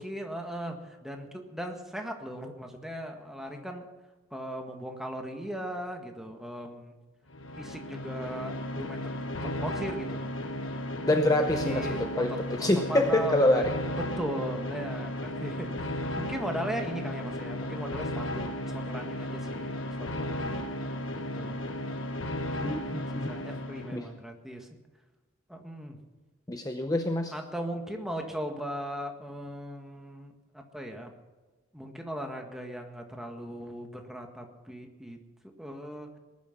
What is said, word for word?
dan dan sehat loh, maksudnya lari kan uh, membuang kalori iya gitu, um, fisik juga lumayan terporsir gitu. Dan gratis sih mas itu paling penting sih kalau lari. Betul ya, berarti mungkin modalnya ini kali ya mas ya, mungkin modalnya sepatu sepatu running aja sih, sepatu running. Sisanya free memang gratis. Um, Bisa juga sih mas. Atau mungkin mau coba um, apa ya, mungkin olahraga yang nggak terlalu berat tapi itu uh,